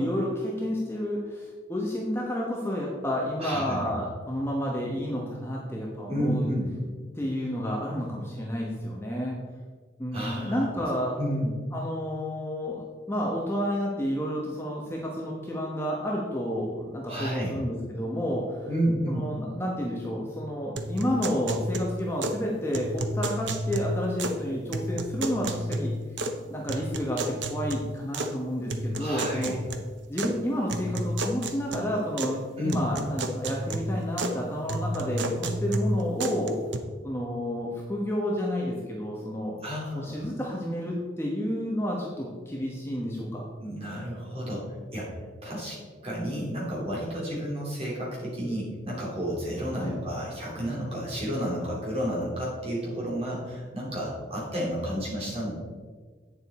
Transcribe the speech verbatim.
色々経験してるご自身だからこそ、やっぱ今このままでいいのかなってやっぱうん思うっうん。ていうのがあるのかもしれないですよね。うん、なんはい。そか、うん。あの、まあ、大人になって色々とその生活の基盤があると、なんか想像するはい。んですけども、うんうん。その、な何て言うんでしょう、その今の生活基盤を全てほったらかして新しいことに挑戦するのは確かに、なんかリスクがあって怖いかなと思うんですけど、そのはい。自分今の生活を保ちながら、そのうん。今なんですか、やってみたいなって頭の中で思ってるものを、その副業じゃないですけど、その少しずつああ。始めるっていうのはちょっと厳しいんでしょうか？なるほど。いや、確かになんか割と自分の性格的に、なんかこうゼロなはい。のかひゃくなのか白なのか黒なのかっていうところが、なんかあったような感じがしたん